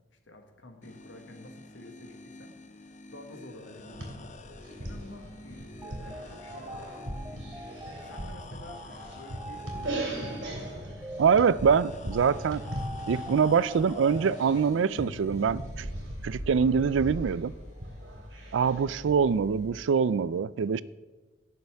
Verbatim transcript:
İşte artık kampanya kurarken nasıl seviye seçtiysen daha az olarak yani. Ama Ha evet, ben zaten ilk buna başladım. Önce anlamaya çalışıyordum. Ben küçükken İngilizce bilmiyordum. Aa bu şu olmalı, bu şu olmalı ya da